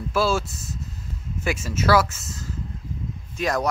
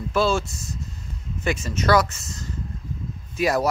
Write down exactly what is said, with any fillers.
boats, fixing trucks, D I Y